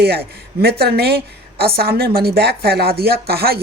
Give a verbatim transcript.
आए। मित्र ने सामने मनी बैग फैला दिया, कहा